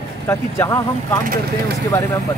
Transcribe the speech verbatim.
ताकि जहाँ हम काम करते हैं उसके बारे में हम